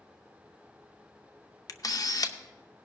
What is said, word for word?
(no speech)